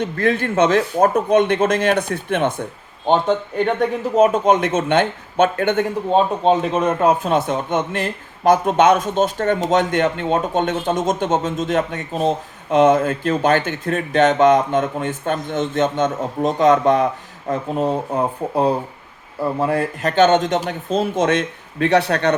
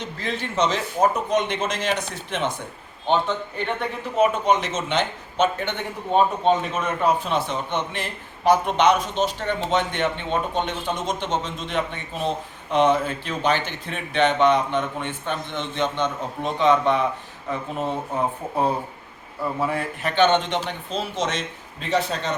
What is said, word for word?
Built in ভাবে auto call recording এর একটা সিস্টেম আছে, অর্থাৎ এটাতে কিন্তু অটো কল রেকর্ড নাই, বাট এটাতে কিন্তু অটো কল রেকর্ডের একটা অপশন আছে। অর্থাৎ আপনি মাত্র বারোশো দশ টাকার মোবাইল দিয়ে আপনি অটো কল রেকর্ড চালু করতে পারবেন। যদি আপনাকে কোনো কেউ বাইরে থেকে থ্রেট দেয় বা আপনার কোনো স্প্যাম, যদি আপনার ব্লকার বা কোনো মানে হ্যাকাররা যদি আপনাকে ফোন করে, বিকাশ হ্যাকার